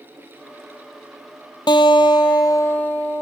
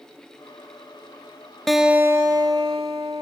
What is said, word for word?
(no speech)